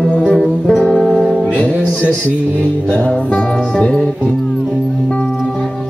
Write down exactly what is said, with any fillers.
necesita más de ti.